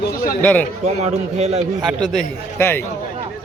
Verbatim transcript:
tomato খেয়ে হাটতে দেখি তাই